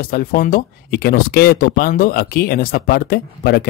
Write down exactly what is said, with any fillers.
hasta el fondo y que nos quede topando aquí en esta parte para que